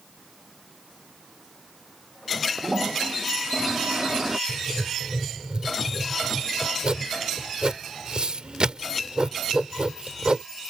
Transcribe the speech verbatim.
(no speech)